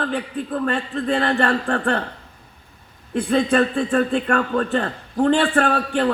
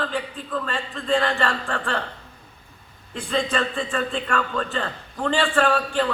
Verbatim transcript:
व्यक्ति को महत्व देना जानता था, इसलिए चलते चलते कहाँ पहुँचा, पुण्य श्रावक के